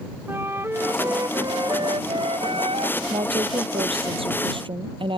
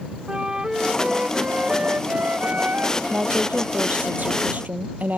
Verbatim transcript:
My favorite bird subject is string, and I